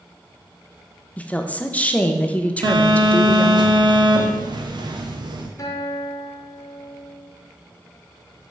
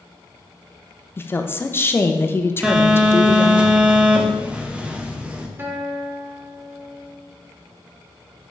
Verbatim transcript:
He felt such shame that he determined to do the young man